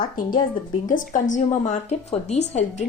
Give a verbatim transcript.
fact, India is the biggest consumer market for these health drinks.